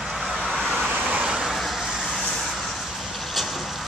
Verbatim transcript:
(no speech)